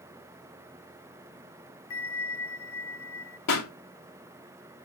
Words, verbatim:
(no speech)